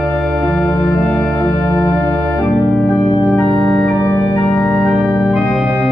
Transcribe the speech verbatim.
(no speech)